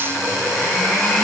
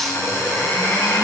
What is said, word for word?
(no speech)